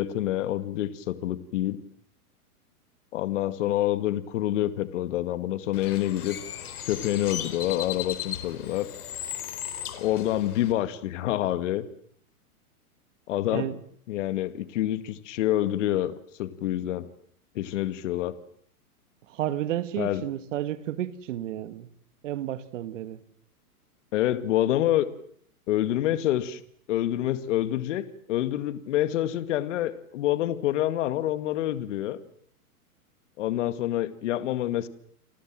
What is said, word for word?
Ne? O da diyor ki satılık değil. Ondan sonra orada bir kuruluyor petrolde adam buna. Sonra evine gidip köpeğini öldürüyorlar. Arabasını çalıyorlar. Oradan bir başlıyor abi. Adam E, yani iki yüz üç yüz kişiyi öldürüyor sırf bu yüzden. Peşine düşüyorlar. harbiden şey Her için mi? Sadece köpek için mi yani? En baştan beri. Evet, bu adamı öldürmeye çalış öldürmesi öldürecek. Öldürmeye çalışırken de bu adamı koruyanlar var. Onları öldürüyor. Ondan sonra yapmama mes